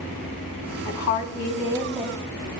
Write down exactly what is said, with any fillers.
and heart beating in there.